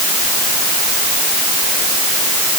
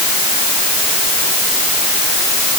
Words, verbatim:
(no speech)